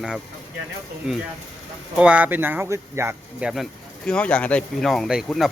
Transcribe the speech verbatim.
นะครับเพราะว่าเป็นอย่างเขาก็อยากแบบนั้นคือเขาอยากให้ได้พี่น้องได้คุณ